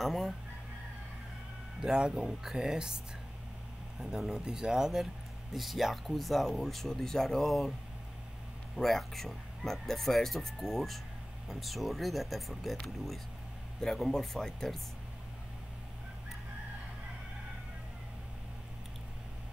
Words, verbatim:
Ama, Dragon Quest, I don't know this other, this Yakuza also, these are all reaction. But the first, of course, I'm sorry that I forget to do is Dragon Ball Fighters.